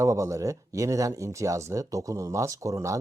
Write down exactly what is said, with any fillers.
Babaları yeniden imtiyazlı, dokunulmaz, korunan